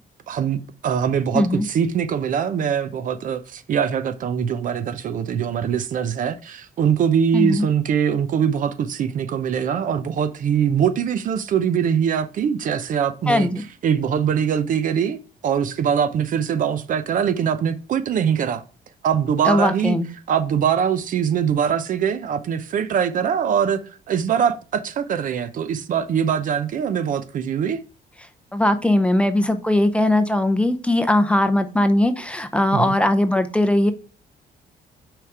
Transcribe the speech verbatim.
हम अ, हमें हुँ, बहुत कुछ हुँ। सीखने को मिला। मैं बहुत अ, ये आशा करता हूँ कि जो हमारे दर्शक होते हैं, जो हमारे लिसनर्स हैं, उनको हुँ, भी हुँ। सुन के उनको भी बहुत कुछ सीखने को मिलेगा और बहुत ही मोटिवेशनल स्टोरी भी रही है आपकी। जैसे हाँ आपने जी। एक बहुत बड़ी गलती करी और उसके बाद आपने फिर से बाउंस बैक करा, लेकिन आपने क्विट नहीं करा। आप अ, दोबारा ही वाक़ई में। आप दोबारा उस चीज़ में दोबारा से गए, आपने फिर ट्राई करा और इस बार आप अच्छा कर रहे हैं। तो इस बा ये बात जान के हमें बहुत खुशी हुई। वाक़ई में, मैं भी सबको यही कहना चाहूँगी कि अ, हार मत मानिए अ, हुँ, हुँ। और आगे बढ़ते रहिए।